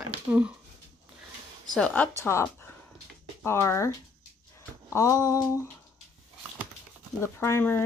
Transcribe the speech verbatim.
So up top are all the primers